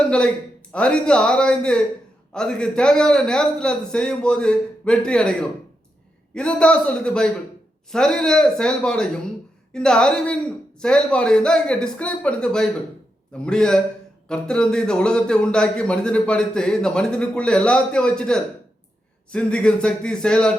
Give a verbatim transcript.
அறிந்து ஆராய்ந்து அதுக்கு தேவையான நேரத்தில் அது செய்யும்போது வெற்றி அடைகிறோம். இதைத்தான் சொல்லுது பைபிள். சரீர செயல்பாடையும் இந்த அறிவின் செயல்பாடையும் தான் இங்கே டிஸ்கிரைப் பண்ணுது பைபிள். நம்முடைய கர்த்தர் வந்து இந்த உலகத்தை உண்டாக்கி மனிதனை படைத்து இந்த மனிதனுக்குள்ள எல்லாத்தையும் வச்சுட்டார். சிந்திக்கிற சக்தி, செயலாற்ற